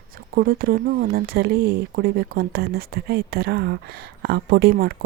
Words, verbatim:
so ಕುಡಿದ್ರೂ ಒಂದೊಂದು ಸಲ ಕುಡಿಬೇಕು ಅಂತ ಅನ್ನಿಸ್ದಾಗ ಈ ಥರ ಪುಡಿ ಮಾಡ್ಕೊ